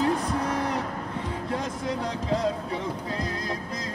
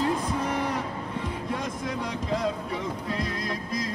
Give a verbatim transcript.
Gelsene κάποιο θύμη